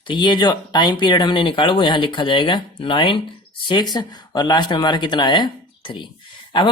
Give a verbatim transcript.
तो ये जो टाइम पीरियड हमने निकाला वो यहाँ लिखा जाएगा नाइन सिक्स और लास्ट में हमारा कितना है थ्री। अब